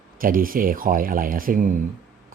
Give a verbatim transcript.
จะ ดี ซี เอ Coin อะไรนะซึ่ง